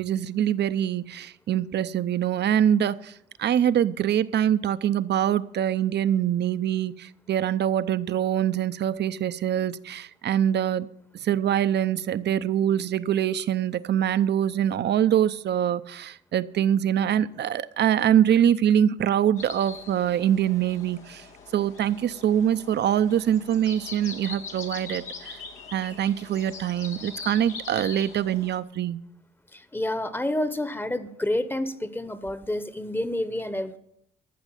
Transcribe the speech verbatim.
which is really very impressive, you know. And uh, I had a great time talking about the Indian Navy, their underwater drones and surface vessels, and uh, surveillance, their rules, regulation, the commandos, and all those uh, uh, things, you know. And uh, I, I'm really feeling proud of uh, Indian Navy. So thank you so much for all this information you have provided. Uh, thank you for your time. Let's connect uh, later when you're free. Yeah, I also had a great time speaking about this Indian Navy, and I